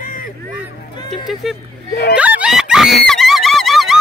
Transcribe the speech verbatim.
Tip, tip, tip. Go,